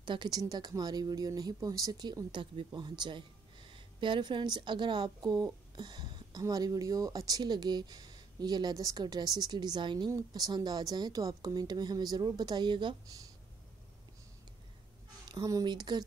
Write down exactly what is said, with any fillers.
ताकि जिन तक हमारी वीडियो नहीं पहुंच सकी उन तक भी पहुंच जाए। प्यारे फ्रेंड्स, अगर आपको हमारी वीडियो अच्छी लगे, ये लेदर स्कर्ट ड्रेसेस की डिज़ाइनिंग पसंद आ जाए तो आप कमेंट में हमें ज़रूर बताइएगा। हम उम्मीद करते